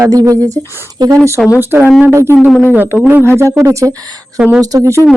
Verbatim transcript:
দিয়ে ভেজেছে। এখানে সমস্ত রান্নাটাই কিন্তু মানে যতগুলো ভাজা করেছে সমস্ত কিছু